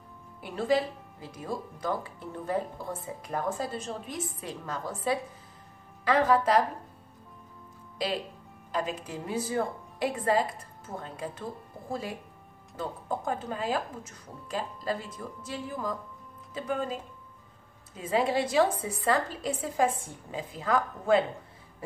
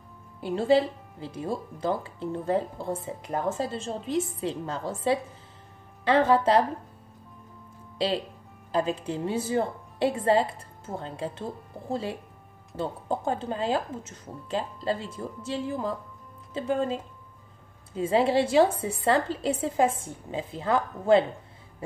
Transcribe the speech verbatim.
une nouvelle vidéo, donc une nouvelle recette. La recette d'aujourd'hui, c'est ma recette inratable et avec des mesures exactes pour un gâteau roulé. Donc اقعدوا معايا وتشوفوا كاع la vidéo ديال اليوم. تبعوني. Les ingrédients, c'est simple et c'est facile. ما فيها والو.